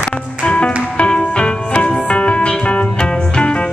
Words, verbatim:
(no speech)